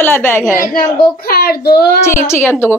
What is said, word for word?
वाला बैग है, हमको खरीद दो। ठीक ठीक है, तुमको